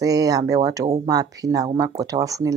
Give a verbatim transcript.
sehambe wathi umaphi na umagqwetha wafunile